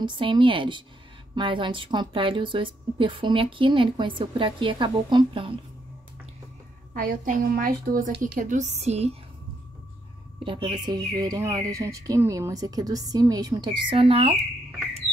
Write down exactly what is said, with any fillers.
cem mililitros. Mas antes de comprar, ele usou o perfume aqui, né? Ele conheceu por aqui e acabou comprando. Aí eu tenho mais duas aqui que é do Si. Vou virar pra vocês verem. Olha, gente, que mimo. Esse aqui é do Si mesmo, tradicional.